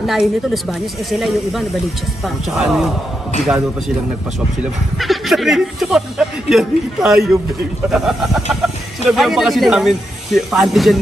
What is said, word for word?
Layo nito, Los Baños, eh sila yung iba nabaligyas pa. Tsaka ano yun, obligado pa silang nagpa-swap sila. Dito, yan tayo, babe. Sinabihan pa kasi namin, si pa-antigen